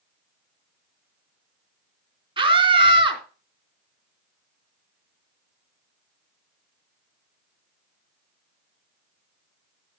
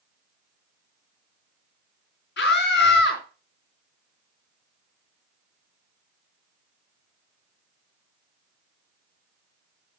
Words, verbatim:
(no speech)